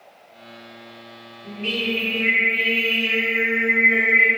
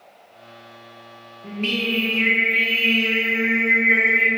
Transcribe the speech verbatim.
Me.